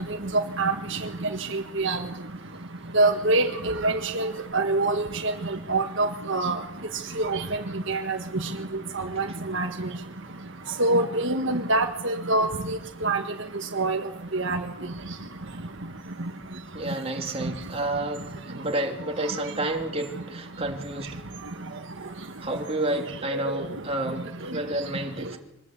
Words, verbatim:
Dreams of ambition can shape reality. The great inventions, uh, revolutions, and art of uh, history often began as visions in someone's imagination. So, dream in that sense are seeds planted in the soil of reality. Yeah, nice side. Uh, but I but I sometimes get confused. How do I I know um, whether my